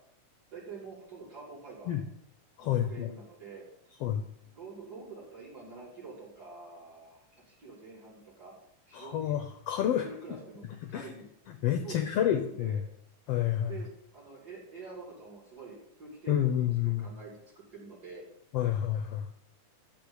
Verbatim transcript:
大体もうほとんどカーボンファイバーのベールなので、ロードロードだったら今ななキロとかはちキロぜん半とか、はあ、軽い。めっちゃ軽いですね。はいはい。で、あのエエアロとかもすごい空気抵抗をすごく考えて作ってるので、はいはいはい。